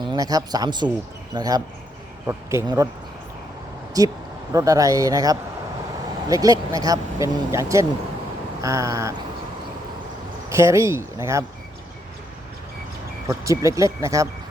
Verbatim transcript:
นะครับสามสูบนะครับรถเก๋งรถจิ๊บรถอะไรนะครับเล็กๆนะครับเป็นอย่างเช่นอ่าแครี่นะครับรถจิ๊บเล็กๆนะครับ